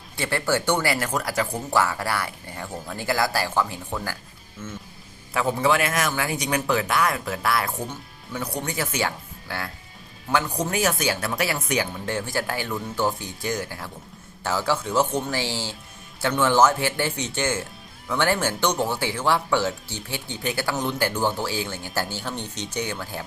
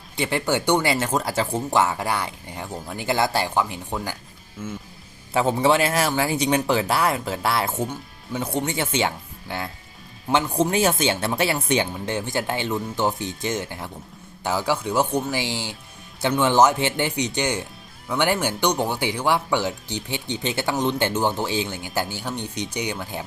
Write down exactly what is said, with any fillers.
เก็บไปเปิดตู้ในอนาคตอาจจะคุ้มกว่าก็ได้นะครับผมอันนี้ก็แล้วแต่ความเห็นคนน่ะอืมแต่ผมก็ไม่ได้ห้ามนะจริงๆมันเปิดได้มันเปิดได้คุ้มมันคุ้มที่จะเสี่ยงนะมันคุ้มที่จะเสี่ยงแต่มันก็ยังเสี่ยงเหมือนเดิมที่จะได้ลุ้นตัวฟีเจอร์นะครับผมแต่ก็ถือว่าคุ้มในจำนวนร้อยเพชรได้ฟีเจอร์มันไม่ได้เหมือนตู้ปกติที่ว่าเปิดกี่เพชรกี่เพชรก็ต้องลุ้นแต่ดวงตัวเองอะไรเงี้ยแต่นี้เขามีฟีเจอร์มาแถม